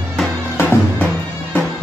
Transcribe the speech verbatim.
(no speech)